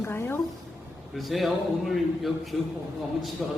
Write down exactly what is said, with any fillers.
가요? 글쎄요, 오늘 여기 교육 보고 가면 집에 가서